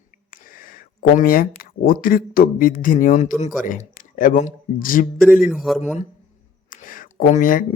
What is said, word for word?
কমিয়ে অতিরিক্ত বৃদ্ধি নিয়ন্ত্রণ করে এবং জিব্রেলিন হরমোন কমিয়ে